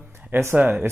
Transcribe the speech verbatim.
essa